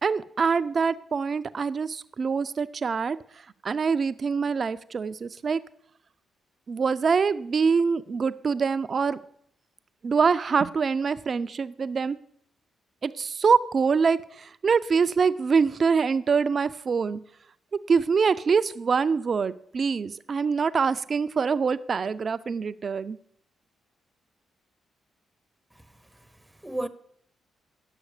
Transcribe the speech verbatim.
And at that point, I just close the chat and I rethink my life choices. Like, was I being good to them, or do I have to end my friendship with them? It's so cold. Like, you know, it feels like winter entered my phone. Like, give me at least one word, please. I'm not asking for a whole paragraph in return. What?